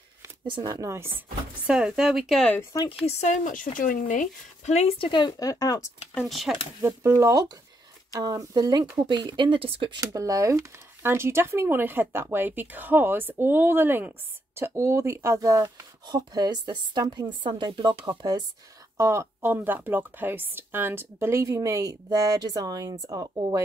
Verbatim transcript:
Isn't that nice? So there we go. Thank you so much for joining me. Please do go out and check the blog. Um, the link will be in the description below. And you definitely want to head that way, because all the links to all the other hoppers, the Stamping Sunday blog hoppers, are on that blog post. And believe you me, their designs are always